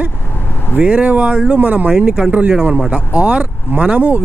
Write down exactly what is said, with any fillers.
వేరే వాళ్ళు మన మైండ్ని కంట్రోల్ చేయడం అనమాట, ఆర్ మనము